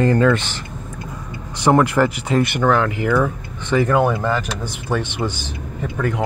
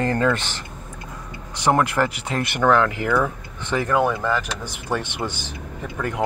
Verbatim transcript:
I mean, there's so much vegetation around here, so you can only imagine this place was hit pretty hard.